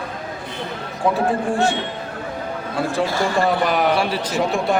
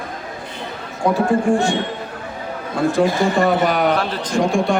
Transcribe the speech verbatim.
কতটুকু মানে যোগ্যতা বা সততা